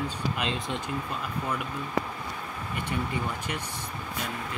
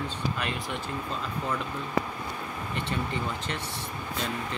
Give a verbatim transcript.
Are you searching for affordable H M T watches? Then